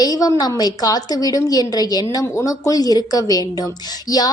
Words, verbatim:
தெய்வம் நம்மை காத்துவிடும் என்ற எண்ணம் உனக்குள் இருக்க வேண்டும். யார்